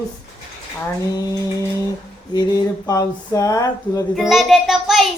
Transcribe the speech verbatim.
आणि येरे पावसा तुला देतो तुला देतो पैसे